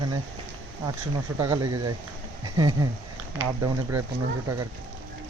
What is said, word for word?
এখানে আটশো নশো টাকা লেগে যায়, আপ ডাউনে প্রায় পনেরোশো টাকার